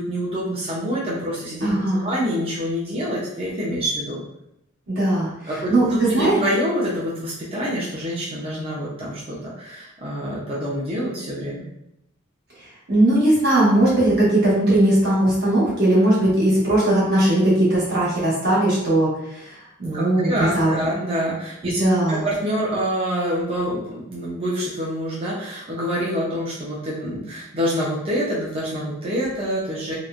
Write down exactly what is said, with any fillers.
Неудобно самой так просто сидеть на Ага. диване и ничего не делать. Ты это имеешь в виду? Да, Как вот ну, вы внутреннее знае твоё вот это вот воспитание, что женщина должна вот там что-то, а, по дому делать всё время? Ну, не знаю, может быть, это какие-то внутренние ста установки или, может быть, из прошлых отношений какие-то страхи остались, что, Ну, как ну, не вариант, знаю. да, да. Если твой Да. партнёр, а, б бывший твой муж, да, говорил о том, что вот ты, м, должна вот это, ты должна вот это, то есть же